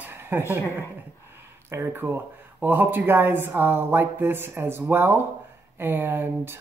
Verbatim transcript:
Sure. Very cool. Well, I hope you guys uh, like this as well. And